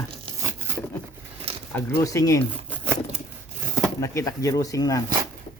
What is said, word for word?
agrusingin nakita jirusing na